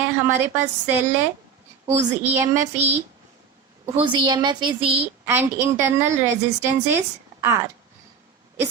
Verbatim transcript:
हमारे पास सेल है whose E M F E whose E M F is E and internal resistance is R.